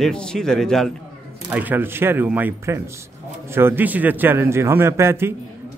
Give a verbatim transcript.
Let's see the result. I shall share you, my friends. So this is a challenge in homeopathy.